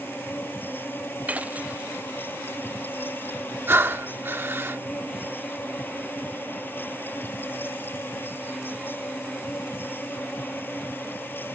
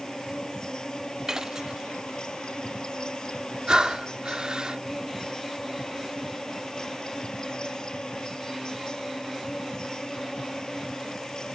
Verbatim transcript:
(no speech)